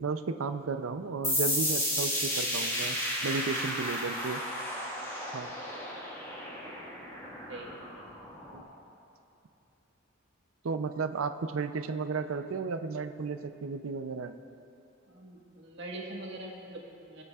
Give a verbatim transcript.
मैं उस पे काम कर रहा हूँ और जल्दी मैं अच्छा उस पे कर पाऊंगा मेडिटेशन को लेकर के। हाँ। सही है। तो मतलब आप कुछ मेडिटेशन वगैरह करते हो या फिर माइंडफुलनेस एक्टिविटी वगैरह? मेडिटेशन वगैरह मतलब मैं